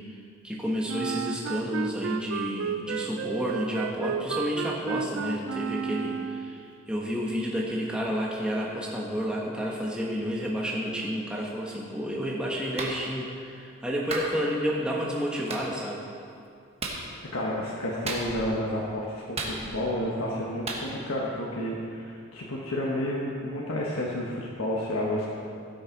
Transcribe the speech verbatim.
que começou esses escândalos aí de, de suborno, de aposta, principalmente aposta, né? Teve aquele... Eu vi o vídeo daquele cara lá que era apostador lá, que o cara fazia milhões rebaixando o time. O cara falou assim, pô, eu rebaixei dez times. Aí depois aquilo ali deu, dá uma desmotivada, sabe? Cara, essa questão das apostas com o futebol, eu faço muito complicado, porque, tipo, tira meio muita essência do futebol, se algo